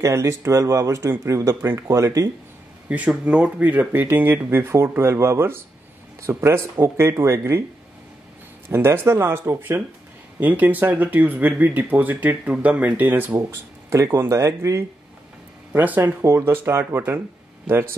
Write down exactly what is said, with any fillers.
at least twelve hours to improve the print quality. You should not be repeating it before twelve hours. So press OK to agree. And that's the last option. Ink inside the tubes will be deposited to the maintenance box. Click on the agree. Press and hold the start button. That's it.